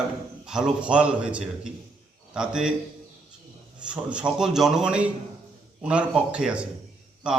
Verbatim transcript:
ভালো ফল হয়েছে আর কি, তাতে সকল জনগণই ওনার পক্ষে আছে।